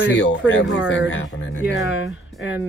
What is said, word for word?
feel everything hard. happening in yeah, there. Yeah, and